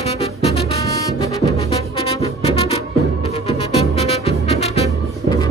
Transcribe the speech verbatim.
(no speech)